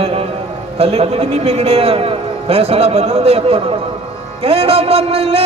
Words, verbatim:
ਥੱਲੇ ਕੁਝ ਨਹੀਂ ਵਿਗੜਿਆ, ਫੈਸਲਾ ਬਦਲਦੇ ਆਪਣਾ ਕਹਿਣਾ ਮੰਨ ਲੈ।